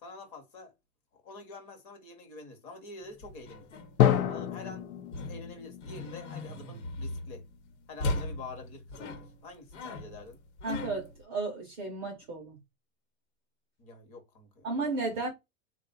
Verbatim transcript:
sana laf atsa ona güvenmezsin ama diğerine güvenirsin. Ama diğeri de çok eğlenir. Her an eğlenebilirsin. Diğerinde her adımın riskli. Her an bir bağırabilir, kızabilir. Hangisini tercih ederdin? Kanka o şey maç olan. Ya yok kanka. Ama neden?